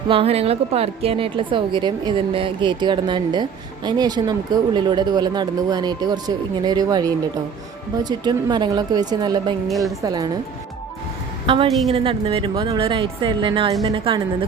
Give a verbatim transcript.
വാഹനങ്ങളൊക്കെ പാർക്ക് ചെയ്യാനായിട്ടുള്ള സൗകര്യം ഇതിൻ്റെ ഗേറ്റ് കടന്നുണ്ട്. അതിനുശേഷം നമുക്ക് ഉള്ളിലൂടെ അതുപോലെ നടന്നു പോകാനായിട്ട് കുറച്ച് ഇങ്ങനെ ഒരു വഴിയുണ്ട് കേട്ടോ. അപ്പോൾ ചുറ്റും മരങ്ങളൊക്കെ വെച്ച് നല്ല ഭംഗിയുള്ളൊരു സ്ഥലമാണ്. ആ വഴി ഇങ്ങനെ നടന്നു വരുമ്പോൾ നമ്മൾ റൈറ്റ് സൈഡിൽ തന്നെ ആദ്യം തന്നെ കാണുന്നത്